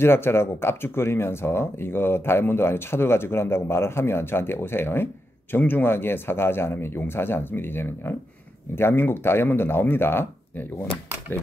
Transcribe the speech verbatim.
지락자라고 깝죽거리면서 이거 다이아몬드 아니고 차돌 가지고 그런다고 말을 하면 저한테 오세요. 정중하게 사과하지 않으면 용서하지 않습니다. 이제는요. 대한민국 다이아몬드 나옵니다. 네, 요건